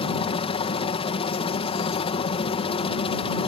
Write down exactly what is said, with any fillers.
(no speech)